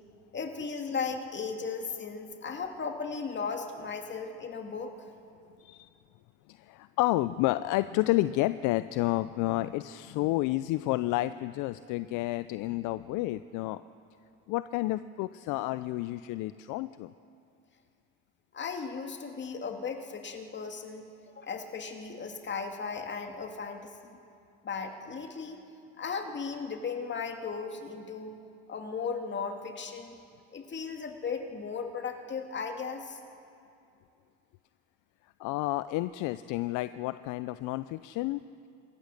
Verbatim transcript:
It feels like ages since I have properly lost myself in a book. Oh, but I totally get that. Uh, uh, it's so easy for life to just uh, get in the way. Uh, what kind of books uh, are you usually drawn to? I used to be a big fiction person, especially a sci-fi and a fantasy. But lately, I have been dipping my toes into a more non-fiction. It feels a bit more productive, I guess. Uh, interesting. Like what kind of nonfiction?